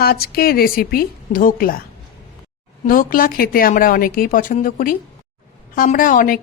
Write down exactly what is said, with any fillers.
আজকের রেসিপি ধোকলা। ধোকলা খেতে আমরা অনেকেই পছন্দ করি। আমরা অনেক